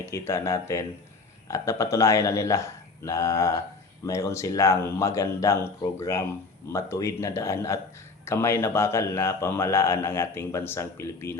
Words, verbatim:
kita natin at napatunayan na nila na mayroon silang magandang program, matuwid na daan at kamay na bakal na pamahalaan ang ating bansang Pilipinas.